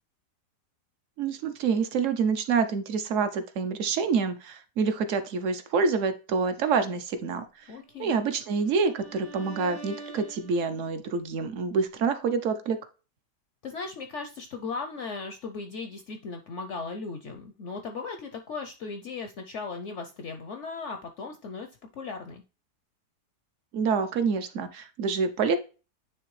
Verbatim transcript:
Ну смотри, если люди начинают интересоваться твоим решением или хотят его использовать, то это важный сигнал. Ну и Окей. обычные идеи, которые помогают не только тебе, но и другим, быстро находят отклик. Ты знаешь, мне кажется, что главное, чтобы идея действительно помогала людям. Но вот а бывает ли такое, что идея сначала не востребована, а потом становится популярной? Да, конечно. Даже полезные